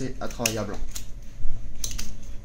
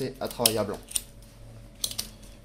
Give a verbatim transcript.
à travailler à blanc.